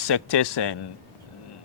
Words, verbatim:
sectors and